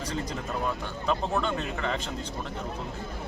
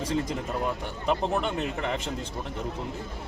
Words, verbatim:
పరిశీలించిన తర్వాత తప్పకుండా మేము ఇక్కడ యాక్షన్ తీసుకోవడం జరుగుతుంది.